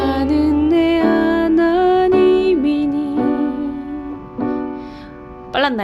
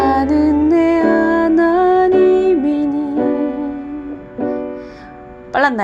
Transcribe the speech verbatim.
나는 내 하나님이니. 빨랐나요?